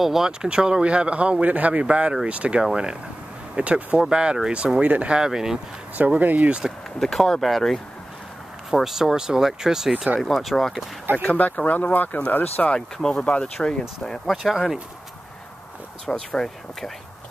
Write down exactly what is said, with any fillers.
launch controller we have at home, we didn't have any batteries to go in it. It took four batteries and we didn't have any, so we're going to use the, the car battery for a source of electricity to launch a rocket. Now come back around the rocket on the other side and come over by the tree and stand. Watch out, honey. That's what I was afraid. Okay.